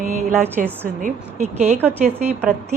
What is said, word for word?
ఇలా చేస్తుంది. ఈ కేక్ వచ్చేసి ప్రతి